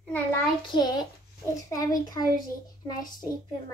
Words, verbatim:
and I like it. It's very cozy and I sleep in my